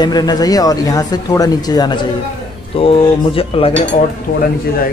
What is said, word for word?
Time रहना चाहिए और यहाँ से थोड़ा नीचे जाना चाहिए। तो मुझे लग रहा है और थोड़ा नीचे जाएगा।